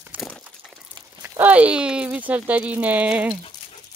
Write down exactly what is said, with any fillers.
Oi, mi saltarine!